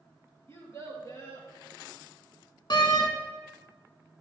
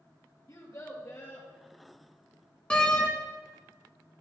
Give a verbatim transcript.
You go, girl.